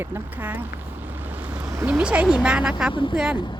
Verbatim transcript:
เห็ดน้ำค้างนี่ไม่ใช่หิมะนะคะเพื่อนๆ